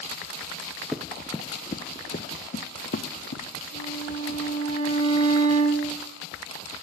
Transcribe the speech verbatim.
(no speech)